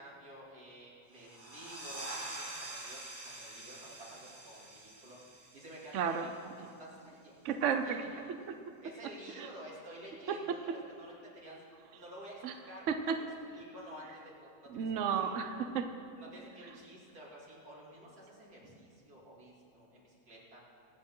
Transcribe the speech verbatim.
cambio eh, del libro con el video nos pasa con el vehículo y se me queda claro. ¿Qué estás leyendo? ¿Qué estás leyendo? Es el libro, lo estoy leyendo, no lo entenderías, no lo voy a explicar, no explico, no antes de... No. No tienes ni un chiste o algo así, o lo mismo si haces ejercicio o bici, en bicicleta,